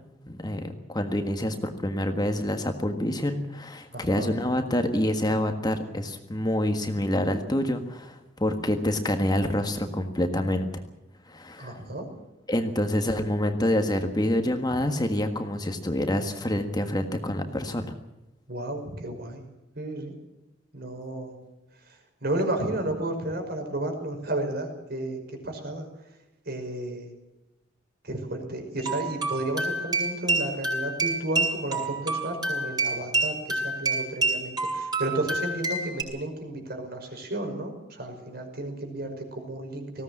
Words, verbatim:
eh, cuando inicias por primera vez las Apple Vision, creas un avatar y ese avatar es muy similar al tuyo porque te escanea el rostro completamente. Ajá. Entonces al momento de hacer videollamada sería como si estuvieras frente a frente con la persona. Wow, qué guay. Sí, sí, sí. No, no me lo imagino, no puedo esperar para probarlo, la verdad. Qué, qué pasada. Eh, qué fuerte. Y, o sea, y podríamos estar dentro de la realidad virtual como las dos personas con el avatar que se ha creado previamente. Pero entonces entiendo que me tienen que invitar a una sesión, ¿no? O sea, al final tienen que enviarte como un link de